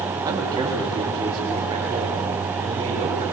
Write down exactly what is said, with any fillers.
I'm not careful with the kids.